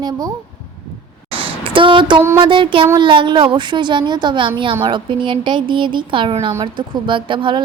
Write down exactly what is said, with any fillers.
নেব। তো তোমাদের কেমন লাগলো অবশ্যই জানিও, তবে আমি আমার অপিনিয়নটাই দিয়ে দিই, কারণ আমার তো খুব একটা ভালো